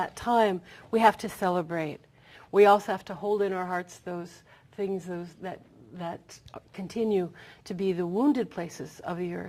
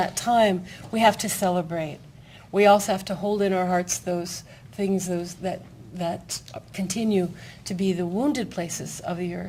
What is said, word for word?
that time, we have to celebrate. We also have to hold in our hearts those things, those that that continue to be the wounded places of the earth.